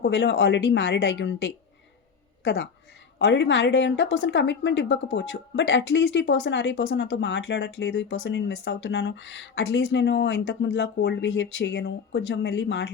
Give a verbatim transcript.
ఒకవేళ already married అయి ఉంటే కదా, ఆల్రెడీ మ్యారీడ్ అయి ఉంటే ఆ పర్సన్ కమిట్మెంట్ ఇవ్వకపోవచ్చు. బట్ అట్లీస్ట్ ఈ పర్సన్ అరే ఈ పర్సన్ నాతో మాట్లాడట్లేదు, ఈ పర్సన్ నేను మిస్ అవుతున్నాను, అట్లీస్ట్ నేను ఇంతకు ముందులా కోల్డ్ బిహేవ్ చేయను, కొంచెం వెళ్ళి మాట్లాడు